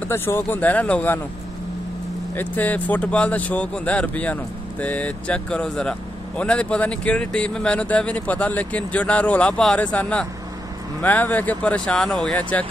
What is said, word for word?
ਦਾ ਸ਼ੌਕ ਹੁੰਦਾ ਨਾ ਲੋਕਾਂ ਨੂੰ, ਇੱਥੇ ਫੁੱਟਬਾਲ ਦਾ ਸ਼ੌਕ ਹੁੰਦਾ ਅਰਬੀਆਂ ਨੂੰ। ਤੇ ਚੈੱਕ ਕਰੋ ਜ਼ਰਾ, ਉਹਨਾਂ ਦੀ ਪਤਾ ਨਹੀਂ ਕਿਹੜੀ ਟੀਮ ਹੈ, ਮੈਨੂੰ ਤਾਂ ਵੀ ਨਹੀਂ ਪਤਾ, ਲੇਕਿਨ ਜਿਹੜਾ ਰੌਲਾ ਪਾ ਰਹੇ ਸਨ ਨਾ, ਮੈਂ ਵੇਖ ਕੇ ਪਰੇਸ਼ਾਨ ਹੋ ਗਿਆ। ਚੈੱਕ